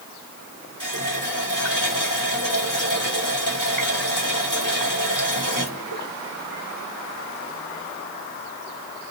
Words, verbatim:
(no speech)